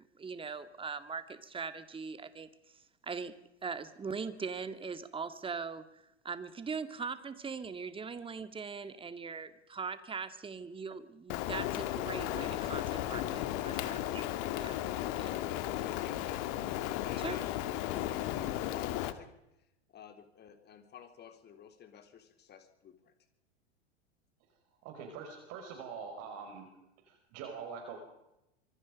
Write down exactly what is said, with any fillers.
you know, uh, market strategy. I think, I think uh, LinkedIn is also, um, if you're doing conferencing and you're doing LinkedIn and you're podcasting, you'll, that's a great way to content market. Uh, the, uh, and final thoughts to the Real Estate Investor Success Blueprint. Okay, first, first of all, um, Joe, I'll echo